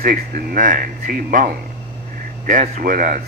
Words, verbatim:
sixty-nine T-Bone. That's what I